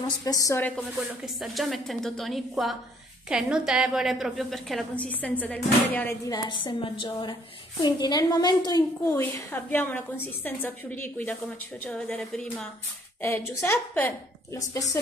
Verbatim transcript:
uno spessore come quello che sta già mettendo Tony qua, che è notevole proprio perché la consistenza del materiale è diversa e maggiore. Quindi nel momento in cui abbiamo una consistenza più liquida, come ci faceva vedere prima eh, Giuseppe, lo spessore